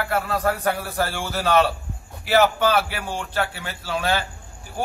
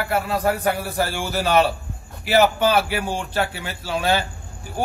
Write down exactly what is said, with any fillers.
करना सारी संगत दे सहयोग दे नाल कि आपां अगे मोर्चा किवें चलाउणा है।